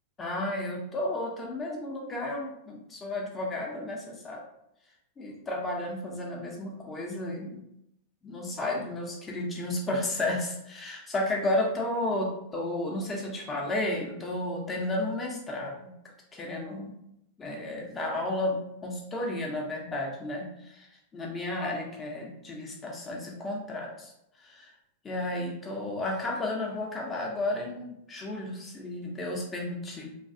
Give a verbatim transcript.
Ah, eu tô, tô no mesmo lugar, sou advogada, né, você sabe? E trabalhando, fazendo a mesma coisa e não saio dos meus queridinhos processos. Só que agora eu tô, tô, não sei se eu te falei, eu tô terminando um mestrado, que eu tô querendo é, dar aula, consultoria, na verdade, né? Na minha área, que é de licitações e contratos. E aí tô acabando, eu vou acabar agora em julho, se Deus permitir.